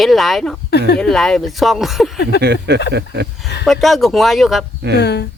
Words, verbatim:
เห็นหลายเนาะเห็นหลายซ่องพระเจ้าก็หัวอยู่ครับ